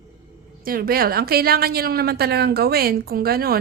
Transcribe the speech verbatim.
Well, ang kailangan nyo lang naman talagang gawin kung gano'n,